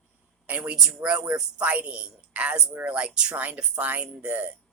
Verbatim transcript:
and we drove, we were fighting as we were like trying to find the